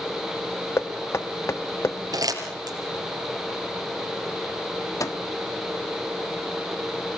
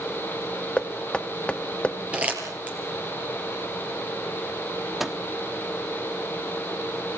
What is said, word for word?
(no speech)